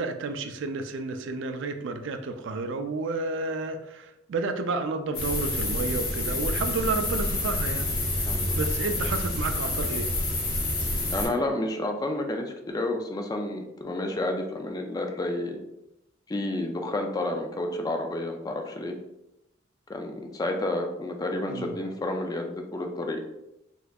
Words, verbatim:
بدأت أمشي سنة سنة سنة لغاية ما رجعت القاهرة، وبدأت بقى أنظف دورة المية وكده، والحمد لله ربنا سترها يعني. بس أنت حصلت معاك أعطال إيه؟ أنا لأ مش أعطال، ما كانتش كتير أوي، بس مثلا تبقى ماشي عادي في أمان الله تلاقي في دخان طالع من كاوتش العربية متعرفش ليه. كان ساعتها كنا تقريبا شادين فرامل اليد طول الطريق،